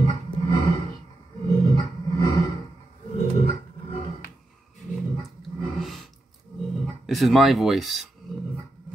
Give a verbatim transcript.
This is my voice.